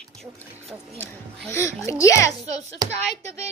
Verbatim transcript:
Yeah, so subscribe the video.